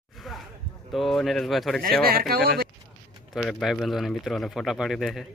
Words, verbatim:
તો નરેશભાઈ થોડીક સેવા કરે, થોડીક ભાઈ બંધો અને મિત્રોને ફોટા પાડી દે છે.